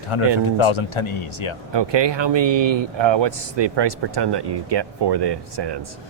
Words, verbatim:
one hundred fifty thousand ton E's, yeah. Okay, how many, uh, what's the price per ton that you get for the sands?